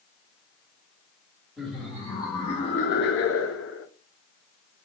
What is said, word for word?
(no speech)